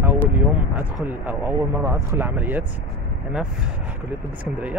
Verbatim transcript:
اول يوم ادخل او اول مره ادخل عمليات هنا في كليه طب اسكندريه.